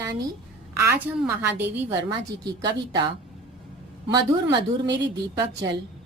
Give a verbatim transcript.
आज हम महादेवी वर्मा जी की कविता मधुर मधुर मेरी दीपक जल